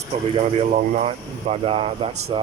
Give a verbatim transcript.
It's probably going to be a long night, but uh, that's uh,